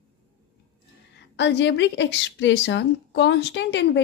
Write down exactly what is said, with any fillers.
Algebraic expression constant and